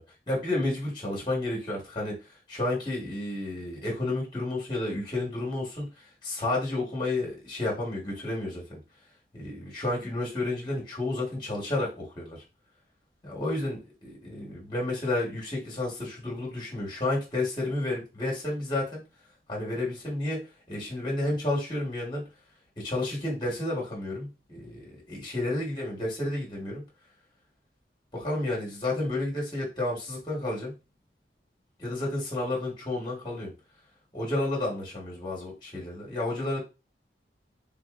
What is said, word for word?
Ya bir de mecbur çalışman gerekiyor artık. Hani şu anki e, ekonomik durumu olsun ya da ülkenin durumu olsun, sadece okumayı şey yapamıyor, götüremiyor zaten. E, şu anki üniversite öğrencilerinin çoğu zaten çalışarak okuyorlar. Ya o yüzden e, ben mesela yüksek lisanstır şudur budur düşünmüyorum. Şu anki derslerimi ver, versem bir zaten, hani verebilsem niye? E, şimdi ben de hem çalışıyorum bir yandan. E, çalışırken derse de bakamıyorum. E, şeylere de gidemiyorum, derslere de gidemiyorum. Bakalım yani, zaten böyle giderse ya devamsızlıktan kalacağım ya da zaten sınavlardan çoğundan kalıyorum. Hocalarla da anlaşamıyoruz bazı şeylerle. Ya hocalara